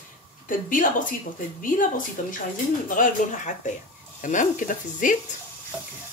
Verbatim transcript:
تتبيله بسيطه تتبيله بسيطه مش عايزين نغير لونها حتى يعني. تمام كده في الزيت